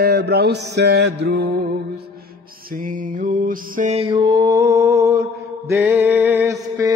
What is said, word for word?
quebra os cedros, sim, o Senhor despertou.